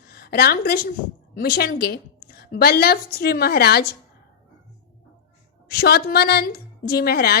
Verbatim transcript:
Ramakrishna mission के बल्लभ श्री महाराज, शौतमानंद जी महाराज,